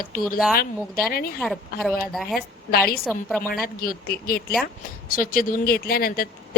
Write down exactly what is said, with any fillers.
तूर डाळ, मूग डाळ आणि हर हरभरा डाळ ह्या डाळी सम प्रमाणात घेत घेतल्या स्वच्छ धुवून घेतल्यानंतर